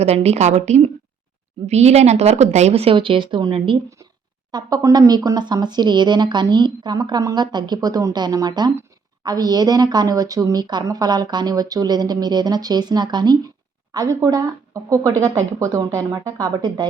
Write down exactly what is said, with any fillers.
కదండి. కాబట్టి వీలైనంత వరకు దైవ సేవ చేస్తూ ఉండండి. తప్పకుండా మీకున్న సమస్యలు ఏదైనా కానీ క్రమక్రమంగా తగ్గిపోతూ ఉంటాయన్నమాట. అవి ఏదైనా కానివ్వచ్చు, మీ కర్మఫలాలు కానివ్వచ్చు, లేదంటే మీరు ఏదైనా చేసినా కానీ అవి కూడా ఒక్కొక్కటిగా తగ్గిపోతూ ఉంటాయన్నమాట. కాబట్టి దై